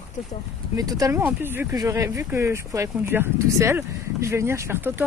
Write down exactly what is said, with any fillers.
Toto. Mais totalement, en plus vu que j'aurais vu que je pourrais conduire tout seul, je vais venir, je vais faire Toto.